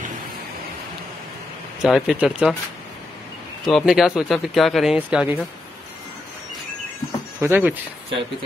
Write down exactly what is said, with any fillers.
चाय पे चर्चा। तो आपने क्या सोचा, फिर क्या करें इसके आगे का, सोचा कुछ? चाय पे